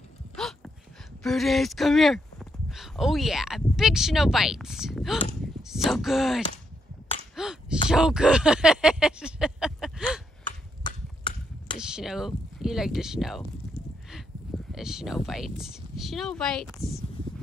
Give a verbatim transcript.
Birdies, come here. Oh yeah, big Chenobite. So good. So good. The snow. You like the snow. The Cenobites. Cenobites.